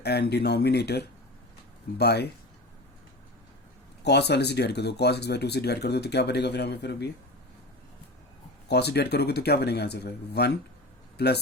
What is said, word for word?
and denominator by cos वाले से divide कर दो, cos x by टू से डिवाइड कर दो तो क्या बनेगा फिर हमें फिर अभी cos से डिवाइड करोगे तो क्या बनेगा यहाँ से फिर वन प्लस